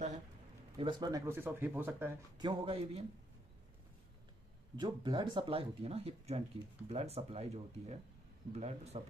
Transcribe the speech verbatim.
है, इवेस्कुलर necrosis of hip हो सकता है। क्यों होगा एवीएन? जो ब्लड सप्लाई होती है ना हिप जॉइंट की, ब्लड सप्लाई जो होती है, ब्लड सप्लाई